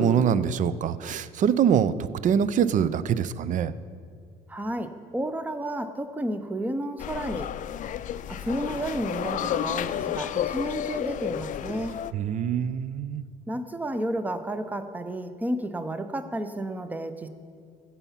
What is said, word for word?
ものなんでしょうか？それとも特定の季節だけですかね？はい。オーロラは特に冬の空に、あ冬の夜に見えることが多いんですが、一年中出ていますね。うーん。夏は夜が明るかったり、天気が悪かったりするので、実